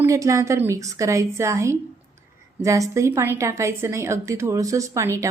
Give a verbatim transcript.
घेतल्यानंतर मिक्स करायचं आहे. जास्तही पाणी टाकायचं नाही, अगदी थोडंसंच पाणी टाक